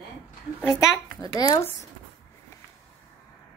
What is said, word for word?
What's that? What else?